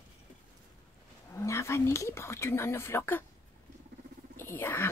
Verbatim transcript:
Na, Vanilli, brauchst du noch eine Flocke? Ja.